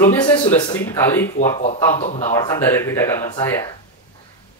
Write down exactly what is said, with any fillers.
Sebelumnya saya sudah sering kali keluar kota untuk menawarkan dari dagangan saya.